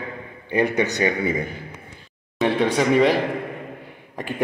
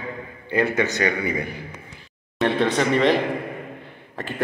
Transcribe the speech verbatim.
el tercer nivel. En el tercer nivel, aquí